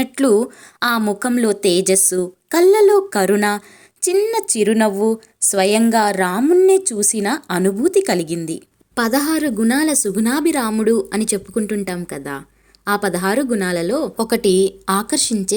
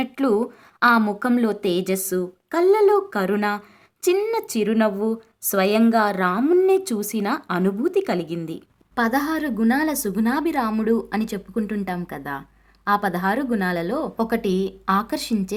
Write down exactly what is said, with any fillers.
అట్లు ఆ ముఖంలో తేజస్సు, కళ్ళలో కరుణ, చిన్న చిరునవ్వు, స్వయంగా రాముణ్ణే చూసిన అనుభూతి కలిగింది. పదహారు గుణాల సుగుణాభిరాముడు అని చెప్పుకుంటుంటాం కదా. ఆ పదహారు గుణాలలో ఒకటి ఆకర్షించే